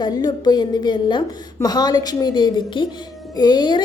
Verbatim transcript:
കല്ലുപ്പ് എന്നിവയെല്ലാം മഹാലക്ഷ്മി ദേവിക്ക് ഏറെ